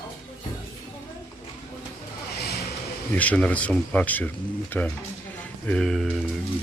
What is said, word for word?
Jeszcze nawet są, patrzcie, te yy,